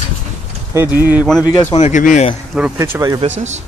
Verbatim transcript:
Hey, do you, one of you guys want to give me a little pitch about your business?